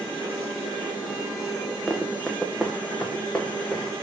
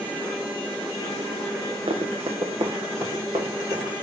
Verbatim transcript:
(no speech)